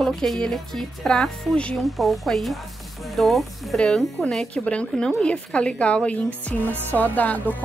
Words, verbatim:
Coloquei ele aqui pra fugir um pouco aí do branco, né? Que o branco não ia ficar legal aí em cima só da, do